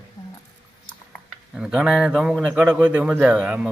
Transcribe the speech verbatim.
અને ઘણા એને તો અમુકને કડક હોય તો મજા આવે આમાં